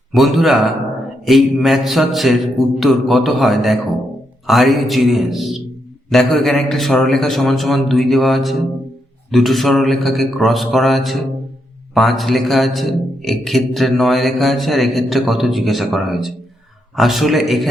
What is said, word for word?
বন্ধুরা, এই ম্যাথসের উত্তর কত হয় দেখো। Are you genius? দেখো এখানে একটা সরলরেখা সমান সমান দুই দেওয়া আছে, দুটো সরলরেখাকে ক্রস করা আছে, পাঁচ লেখা আছে, এক্ষেত্রে নয় লেখা আছে, আর এক্ষেত্রে কত জিজ্ঞাসা করা হয়েছে। আসলে এখানে